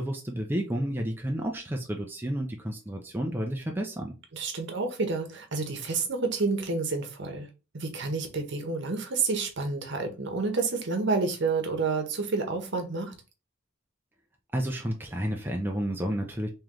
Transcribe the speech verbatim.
Bewusste Bewegungen, ja, die können auch Stress reduzieren und die Konzentration deutlich verbessern. Das stimmt auch wieder. Also die festen Routinen klingen sinnvoll. Wie kann ich Bewegung langfristig spannend halten, ohne dass es langweilig wird oder zu viel Aufwand macht? Also schon kleine Veränderungen sorgen natürlich